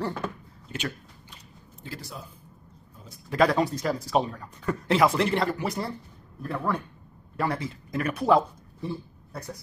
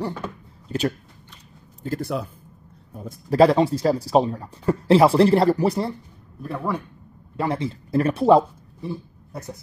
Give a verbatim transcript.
You get your, you get this, uh, oh, that's, the guy that owns these cabinets is calling me right now. Anyhow, so then you're going to have your moist hand, and you're going to run it down that bead, and you're going to pull out any excess.